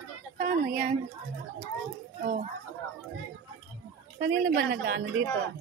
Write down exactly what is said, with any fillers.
Paano yan? Oh. Kanino ba nag-ano dito?